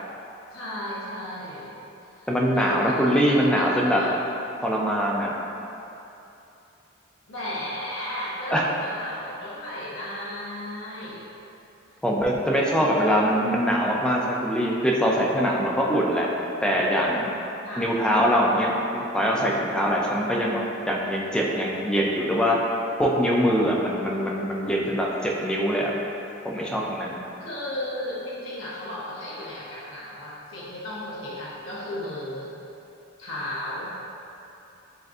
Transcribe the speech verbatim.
ใช่ใช่แต่มันหนาวนะคุณลี่มันหนาวจนแบบทรมานอ่ะ แหมก็หนาวก็ใส่ได้ผมจะไม่ชอบแบบเวลามันมันหนาวมากๆใช่ไหมคุณลี่คือเราใส่เสื้อหนาวมันก็อุ่นแหละแต่อย่างนิ้วเท้าเราเนี้ยต่อให้เราใส่ถุงเท้าหลายชั้นก็ยังแบบยังยังเจ็บยังเย็นอยู่หรือว่าพวกนิ้วมืออ่ะมันมันมันมันเย็นจนแบบเจ็บนิ้วเลยอ่ะผมไม่ชอบตรงนั้นคือจริงๆอ่ะเขาบอกว่าถ้าอยู่ในอากาศหนาวอ่ะสิ่งที่ต้องโปรเทคอ่ะก็คือมือเท้า